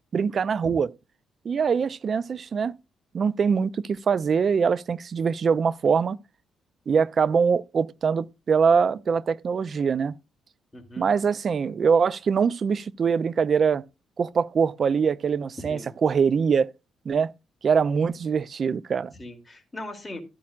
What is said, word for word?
brincar na rua. E aí as crianças, né, não tem muito o que fazer e elas têm que se divertir de alguma forma e acabam optando pela, pela tecnologia, né? Uhum. Mas, assim, eu acho que não substitui a brincadeira corpo a corpo ali, aquela inocência, a correria, né? Que era muito divertido, cara. Sim. Não, assim,